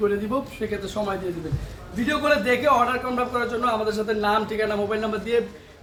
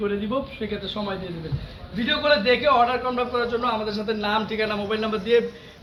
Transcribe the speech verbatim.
করে দিব, সেক্ষেত্রে সময় দিয়ে দেবেন। ভিডিও করে দেখে অর্ডার কনফার্ম করার জন্য আমাদের সাথে নাম, ঠিকানা, মোবাইল নাম্বার দিয়ে